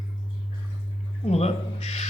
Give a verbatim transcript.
Bunu da